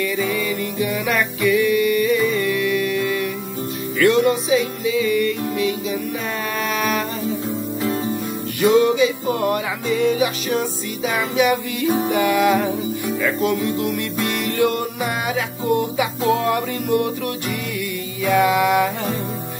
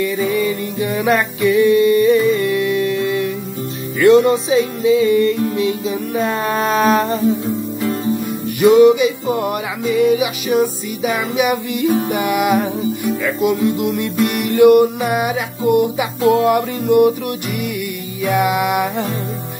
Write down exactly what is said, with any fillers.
querer enganar quem? Eu não sei nem me enganar. Joguei fora a melhor chance da minha vida. É como dormir bilionária, acordar pobre no outro dia.